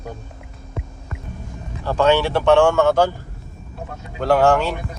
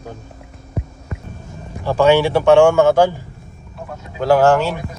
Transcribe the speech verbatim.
Napakainit ng panahon mga tol. Walang hangin.